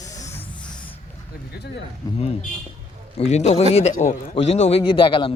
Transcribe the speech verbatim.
হুম ওই জন্য তো ওকে গিয়ে ওই জন্য ওকে গিয়ে দেখালাম